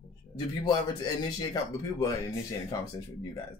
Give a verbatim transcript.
Do people ever initiate? But people are initiating conversation with you guys.